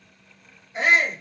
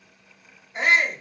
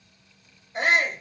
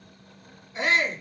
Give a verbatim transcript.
Hey!